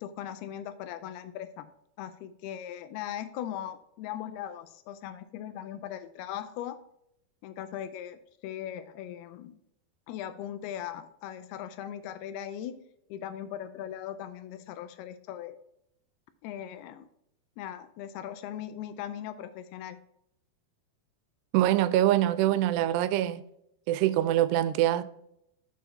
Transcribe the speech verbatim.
tus conocimientos para con la empresa. Así que nada, es como de ambos lados. O sea, me sirve también para el trabajo, en caso de que llegue eh, y apunte a, a desarrollar mi carrera ahí, y también por otro lado también desarrollar esto de, eh, nada, desarrollar mi, mi camino profesional. Bueno, qué bueno, qué bueno. La verdad que, que sí, como lo planteás,